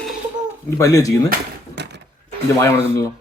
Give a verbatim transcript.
ഇത് പല്ല് വെച്ചിരിക്കുന്നത് എൻ്റെ വായ ഉണക്കുന്നുണ്ടല്ലോ.